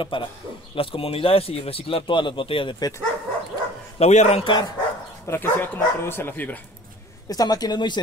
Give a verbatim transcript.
para las comunidades y reciclar todas las botellas de P E T. La voy a arrancar para que se vea cómo produce la fibra. Esta máquina es muy sencilla.